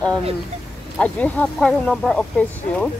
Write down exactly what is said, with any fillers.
Um, I do have quite a number of face shields.